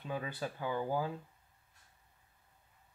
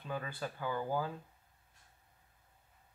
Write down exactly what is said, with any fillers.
motor set power one.